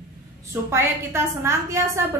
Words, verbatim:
supaya kita senantiasa ber